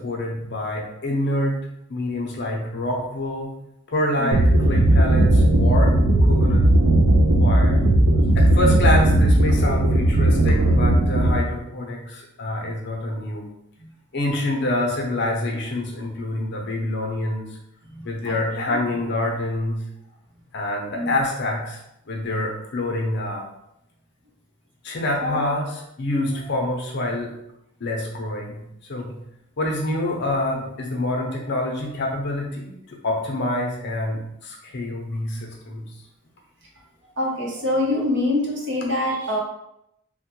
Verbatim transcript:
supported by inert mediums like rock wool, perlite, clay pellets, or coconut coir. At first glance, this may sound futuristic, but uh, hydroponics uh, is not a new. Ancient uh, civilizations, including the Babylonians with their hanging gardens, and the Aztecs with their floating uh, chinapas, used form of soil less growing. So, what is new uh, is the modern technology capability to optimize and scale these systems. Okay, so you mean to say that uh,